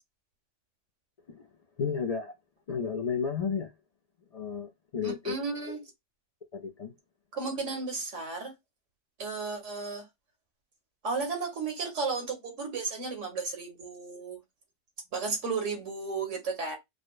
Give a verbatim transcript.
Ini agak agak lumayan mahal ya, eee, ngeliat Mhm. ketan hitam. Kemungkinan besar, eee, awalnya kan aku mikir kalau untuk bubur biasanya lima belas ribu, bahkan sepuluh ribu gitu kan.